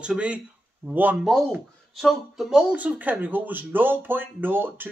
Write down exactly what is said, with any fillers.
to be one mole. So the moles of chemical was zero point zero two